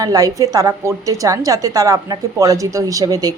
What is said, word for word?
লাইফে তারা করতে চান, যাতে তারা আপনাকে পরাজিত হিসেবে দেখে।